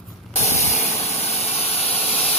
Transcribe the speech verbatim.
(no speech)